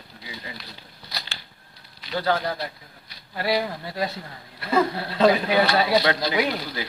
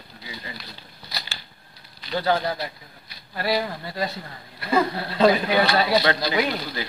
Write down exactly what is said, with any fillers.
दो जा जा बैठे। अरे हमें तो ऐसे ही बना रही है। बैठने का तो देख